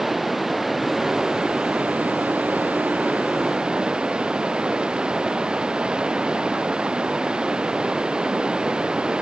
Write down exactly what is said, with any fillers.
(no speech)